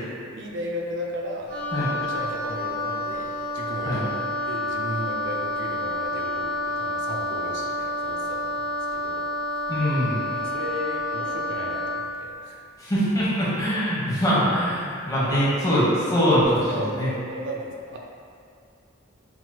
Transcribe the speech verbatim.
いい大学だから、めちゃめちゃ金を込んで、塾もやって、自分も大学給料がもらえてると言って、散歩をしてみたいな感じだったんですけど、うん、それ、面白くないなと思って。まあ、まあね、そう、そうでしょうね。